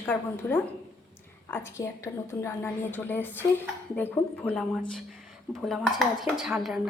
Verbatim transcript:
নমস্কার বন্ধুরা, আজকে একটা নতুন রান্না নিয়ে চলে এসেছি। দেখুন, ভোলা মাছ ভোলা মাছের আজকে ঝাল রান্না।